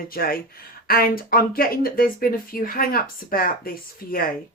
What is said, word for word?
energy, and I'm getting that there's been a few hang-ups about this for you.